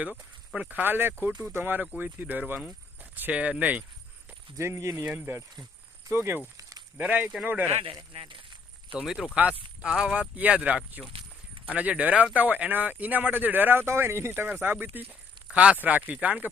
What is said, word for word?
પણ ખાલે ખોટું તમારે કોઈથી ડરવાનું છે નહીં જિંદગીની અંદર. શું કેવું, ડરાય કે ન ડરાય? તો મિત્રો ખાસ આ વાત યાદ રાખજો. અને જે ડરાવતા હોય એના એના માટે જે ડરાવતા હોય ને એની તમે સાબિતી ખાસ રાખવી, કારણ કે